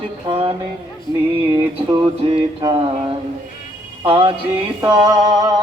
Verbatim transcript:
সেখানে নিয়েছো যে ঠাই আজি তা